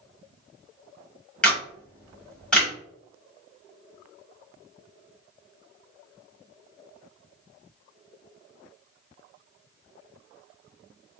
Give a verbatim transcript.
(no speech)